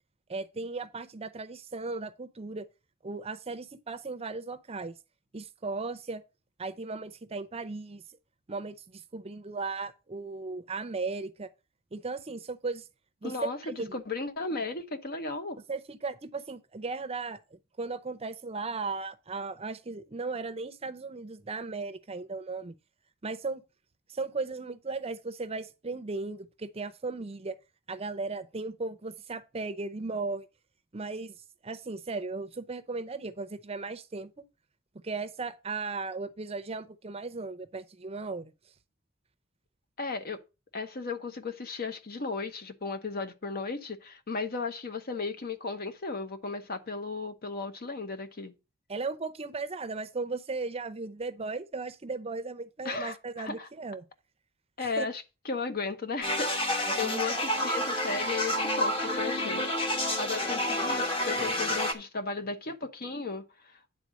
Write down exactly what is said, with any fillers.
É, tem a parte da tradição, da cultura. O, a série se passa em vários locais. Escócia, aí tem momentos que está em Paris, momentos descobrindo lá o, a América. Então, assim, são coisas... Você Nossa, fica, descobrindo a América, que legal. Você fica, tipo assim, guerra da... Quando acontece lá, a, a, acho que não era nem Estados Unidos da América ainda o nome, mas são, são coisas muito legais que você vai se prendendo, porque tem a família, a galera, tem um povo que você se apega, ele morre. Mas, assim, sério, eu super recomendaria quando você tiver mais tempo, porque essa, a, o episódio já é um pouquinho mais longo, é perto de uma hora. É, eu... Essas eu consigo assistir, acho que de noite, tipo um episódio por noite, mas eu acho que você meio que me convenceu. Eu vou começar pelo, pelo Outlander aqui. Ela é um pouquinho pesada, mas como você já viu The Boys, eu acho que The Boys é muito mais pesado que ela. É, acho que eu aguento, né? Eu vou assistir essa série e eu te conto o que eu achei. Agora, eu tenho que fazer um outro de trabalho daqui a pouquinho,